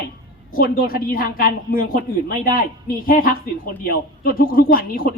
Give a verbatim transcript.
คนโดนคดีทางการเมืองคนอื่นไม่ได้มีแค่ทักษิณคนเดียวจนทุกทุกวันนี้คน